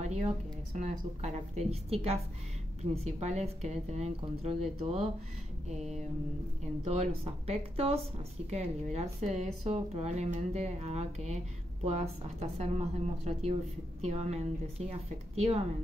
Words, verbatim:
que es una de sus características principales, querer tener el control de todo eh, en todos los aspectos, así que liberarse de eso probablemente haga que puedas hasta ser más demostrativo efectivamente, ¿sí? afectivamente.